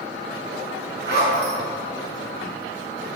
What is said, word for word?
(no speech)